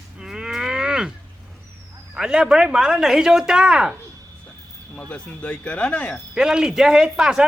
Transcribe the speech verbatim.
અલ્યા ભાઈ મારે નહીં જોતા મગજનું દહીં કરે ને યાર પેલા લીધા હે જ પાછા